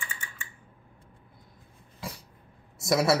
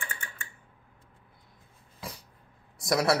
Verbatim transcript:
seven hundred